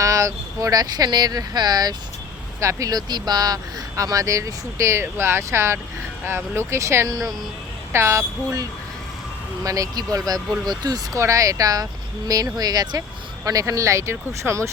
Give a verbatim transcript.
প্রোডাকশানের গাফিলতি বা আমাদের শ্যুটের আসার লোকেশনটা ভুল, মানে কি বলবো বলবো চুজ করা, এটা মেন হয়ে গেছে। কারণ এখানে লাইটের খুব সমস্যা।